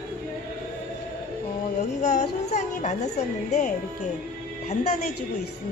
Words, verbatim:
어, 여기가 손상이 많았었는데 이렇게 단단해지고 있습니다.